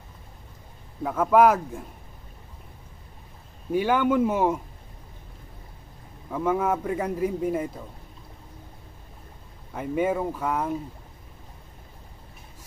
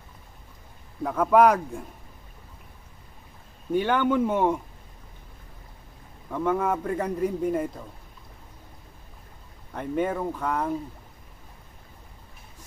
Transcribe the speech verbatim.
na kapag nilamon mo ang mga African Dream Bee na ito, ay meron kang